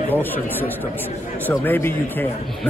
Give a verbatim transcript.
propulsion systems. So maybe you can.